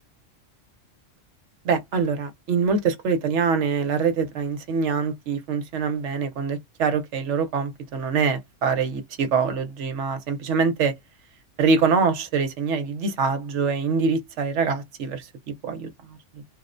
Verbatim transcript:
Beh, allora, in molte scuole italiane la rete tra insegnanti funziona bene quando è chiaro che il loro compito non è fare gli psicologi, ma semplicemente riconoscere i segnali di disagio e indirizzare i ragazzi verso chi può aiutarli.